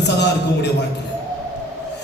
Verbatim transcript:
சதா இருக்க உங்களுடைய வாழ்க்கையில்.